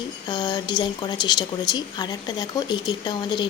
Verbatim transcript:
Design করার চেষ্টা করেছি। আর একটা দেখো, এই কেকটাও আমাদের